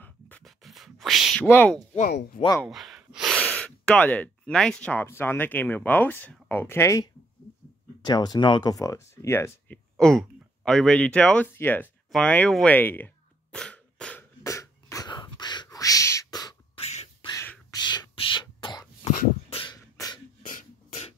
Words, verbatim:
Whoa, whoa, whoa. Got it. Nice job, Sonic Amy Rose. Okay. Tails, now go first. Yes. Oh, are you ready, Tails? Yes. Fire away.